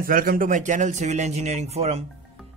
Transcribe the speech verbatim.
Welcome to my channel Civil Engineering Forum.